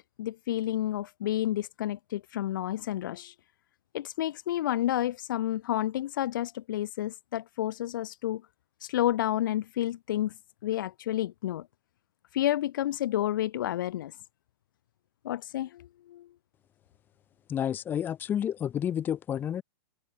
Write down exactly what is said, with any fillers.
the feeling of being disconnected from noise and rush. It makes me wonder if some hauntings are just places that forces us to slow down and feel things we actually ignore. Fear becomes a doorway to awareness. What say? Nice. I absolutely agree with your point on it.